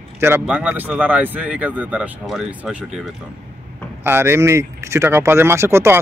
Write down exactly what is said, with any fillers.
যারা বাংলাদেশ যারা আইছে এই কাজে তারা সবারই ছয়শো টাকা বেতন। আর এমনি কিছু টাকা পাওয়া যায় মাসে কত